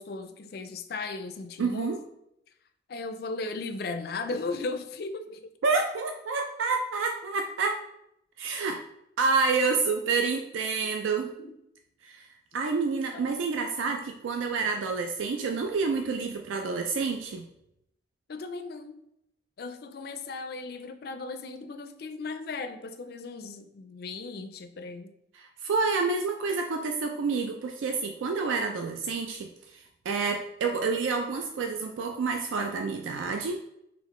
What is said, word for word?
gostoso que fez o Styles em Teen Wolf. Uhum. Aí eu vou ler o livro é nada, eu vou ver o filme. Ai, eu super entendo. Ai, menina, mas é engraçado que quando eu era adolescente, eu não lia muito livro para adolescente. Eu também não. Eu fui começar a ler livro para adolescente porque eu fiquei mais velha, depois que eu fiz uns vinte por aí. Foi, a mesma coisa aconteceu comigo, porque assim, quando eu era adolescente, é, eu, eu lia algumas coisas um pouco mais fora da minha idade,